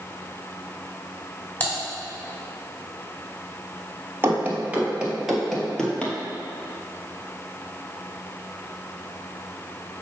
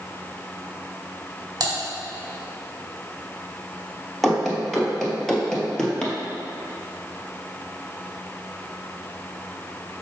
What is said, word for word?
(no speech)